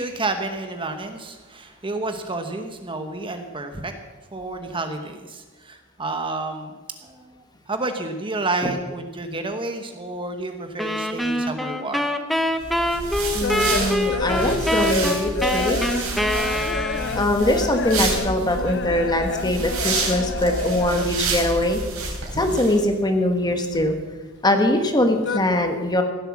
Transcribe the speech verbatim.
Kevin and Ivanis. It was cozy, snowy, and perfect for the holidays. Um, how about you? Do you like winter getaways or do you prefer staying somewhere warm? Mm, I like snowing too. Um, there's something magical about winter landscape at Christmas, but a warm beach getaway sounds amazing for New Year's too. Uh, do you usually plan your